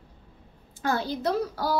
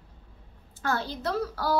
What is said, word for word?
एकदम